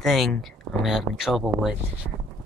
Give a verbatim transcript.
thing I'm having trouble with.